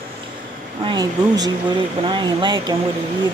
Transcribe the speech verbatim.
I ain't bougie with it, but I ain't lacking with it either.